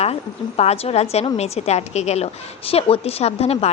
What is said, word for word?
পা জোড়া যেন মেঝেতে আটকে গেল। সে অতি সাবধানে